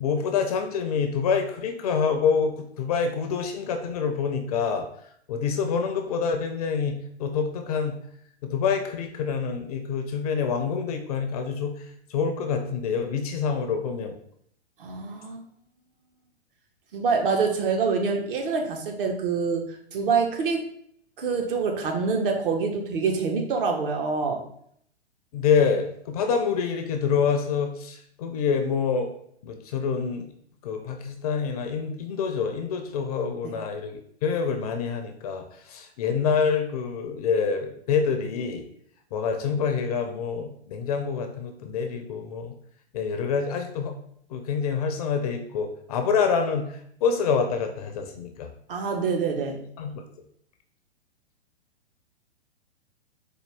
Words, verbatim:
무엇보다 장점이 두바이 크리크하고 두바이 구도심 같은 것을 보니까 어디서 보는 것보다 굉장히 또 독특한 두바이 크리크라는 이 그 주변에 왕궁도 있고 하니까 아주 조, 좋을 것 같은데요. 위치상으로 보면. 아, 두바이, 맞아요. 저희가 왜냐면 예전에 갔을 때 그 두바이 크리크 쪽을 갔는데 거기도 되게 재밌더라고요. 네, 그 바닷물이 이렇게 들어와서 거기에 뭐, 뭐 저런 그 파키스탄이나 인, 인도죠. 인도 네. 쪽하고나 이렇게 교역을 많이 하니까 옛날 그 예, 배들이 뭐가 정박해가 뭐 냉장고 같은 것도 내리고 뭐 예, 여러 가지 아직도 화- 그 굉장히 활성화돼 있고 아브라라는 버스가 왔다 갔다 하지 않습니까? 아, 네네네.